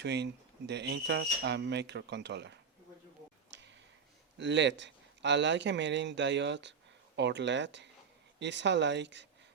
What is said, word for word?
between the Intel and microcontroller. L E D, unlike a mirroring diode or L E D, is alike